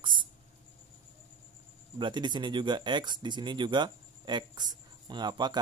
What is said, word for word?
Berarti di sini juga X, di sini juga X. Mengapa?